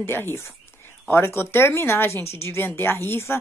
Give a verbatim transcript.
vender a rifa. A hora que eu terminar, gente, de vender a rifa,